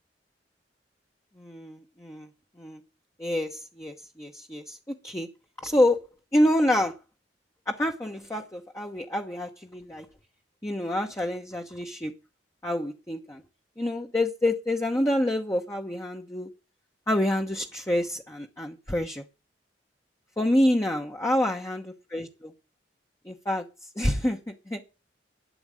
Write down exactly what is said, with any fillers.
Mm, mm, mm. Yes, yes, yes, yes. Okay. So, you know, now, apart from the fact of how we how we actually like, you know, how challenges actually shape how we think, and you know, there's there's, there's another level of how we handle how we handle stress and, and pressure. For me now, how I handle pressure, in fact,